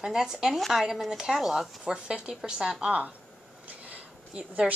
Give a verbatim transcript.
And that's any item in the catalog for fifty percent off. There's